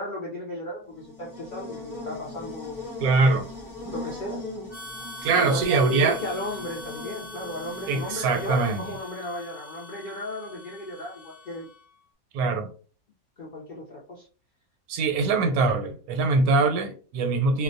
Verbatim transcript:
lo que tiene que llorar porque se está expresando, está pasando claro. lo que sea. Claro, sí, habría... Que al hombre también, claro, al hombre, exactamente. Un hombre no va a llorar, un hombre llora lo que tiene que llorar, igual que, claro. que cualquier otra cosa. Sí, es lamentable, es lamentable y al mismo tiempo